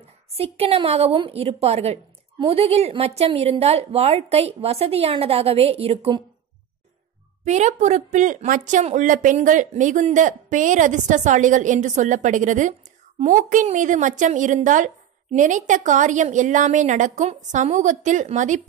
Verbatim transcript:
சிக்கனமாகவும் இருப்பார்கள். முதுகில் மச்சம் இருந்தால் வாழ்க்கை வசதியானதாகவே இருக்கும். பிறப்புறுப்பில் மச்சம் உள்ள பெண்கள் மிகுந்த பேரதிர்ஷ்டசாலிகள் என்று சொல்லப்படுகிறது. மூக்கின் மீது மச்சம் இருந்தால் நினைத்த காரியம் எல்லாமே நடக்கும். சமூகத்தில் மதிப்பு